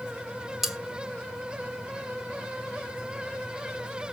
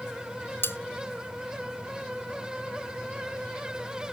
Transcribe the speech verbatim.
(no speech)